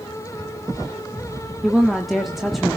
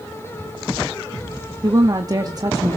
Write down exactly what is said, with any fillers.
You will not dare to touch me.